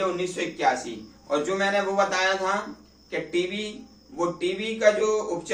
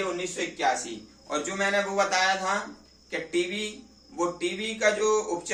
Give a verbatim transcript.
उन्नीस सौ इक्यासी। और जो मैंने वो बताया था कि टीबी, वो टीबी का जो उपचार